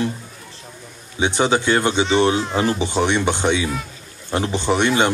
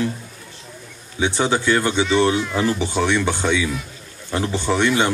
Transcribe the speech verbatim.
לצד הכאב הגדול, אנו בוחרים בחיים. אנו בוחרים